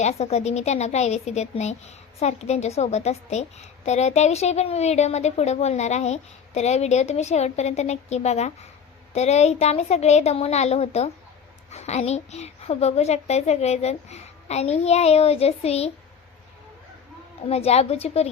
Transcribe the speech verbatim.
असं कधी मी त्यांना प्रायव्हसी देत नाही, सारखी त्यांच्यासोबत असते. तर त्याविषयी पण मी व्हिडिओमध्ये पुढे बोलणार आहे. तर व्हिडिओ तुम्ही शेवटपर्यंत नक्की बघा. तर इथं आम्ही सगळे दमून आलो होतो आणि बघू शकताय सगळेजण. आणि ही आहे ओजस्वी, माझ्या आबूची पोरगी.